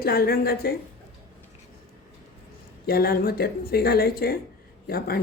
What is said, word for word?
लाल रंगाचे. या लाल मोत्यात सुई घालायचे. या पांढऱ्या